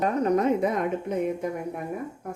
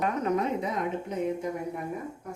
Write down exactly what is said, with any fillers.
நம்ம இதை அடுப்பில் ஏற்ற வேண்டாங்க.